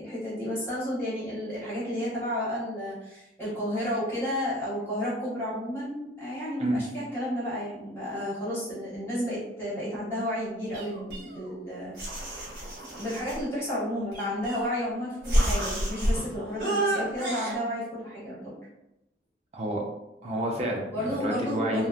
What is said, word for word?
الحتت دي، بس اقصد يعني ال- الحاجات اللي هي تبع بقى ال- القاهرة وكده، او القاهرة الكبرى عموما، آه، يعني ما بقاش فيها الكلام ده بقى، يعني بقى خلاص ال- الناس بقت بقت عندها وعي كبير قوي بال... بال... بالحاجات اللي بتحصل عموما، بقى عندها وعي عموما في كل حاجة، مش مش بس في الأمراض النفسية وكده، بقى عندها وعي في كل حاجة يعتبر. هو هو فعلا يعني برضو دلوقتي برضو الوعي برضو